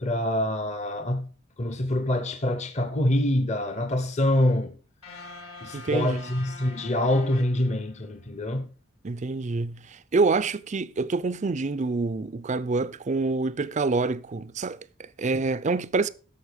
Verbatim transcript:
Pra quando você for plat- praticar corrida, natação, Entendi, esportes assim, de alto rendimento, né, entendeu? entendi. Eu acho que eu tô confundindo o, o Carbo Up com o hipercalórico. Sabe, é, é um que parece.